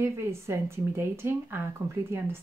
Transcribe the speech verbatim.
If it's intimidating, I completely understand.